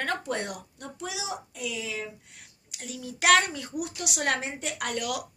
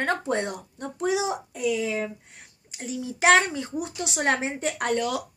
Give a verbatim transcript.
No puedo, no puedo eh, limitar mis gustos solamente a lo